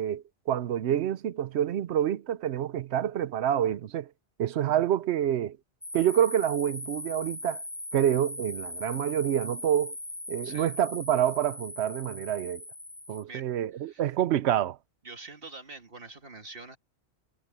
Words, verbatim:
eh, cuando lleguen situaciones imprevistas tenemos que estar preparados. Y entonces eso es algo que, que yo creo que la juventud de ahorita, creo, en la gran mayoría, no todos, eh, sí. no está preparado para afrontar de manera directa. Entonces Bien. es complicado. Yo siento también, con eso que mencionas,